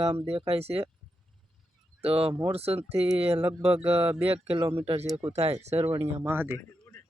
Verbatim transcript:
ગામ દેખાય છે તો મોરસદથી લગભગ બે કિલોમીટર જેવું થાય સરવણિયા મહાદેવ।